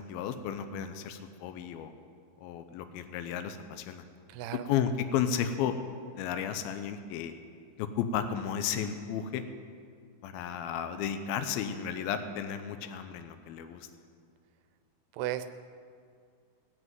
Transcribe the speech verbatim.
motivados, pero no pueden hacer su hobby o o lo que en realidad los apasiona. ¿Tú Claro. como qué consejo le darías a alguien que que ocupa como ese empuje para dedicarse y en realidad tener mucha hambre en lo que le gusta? Pues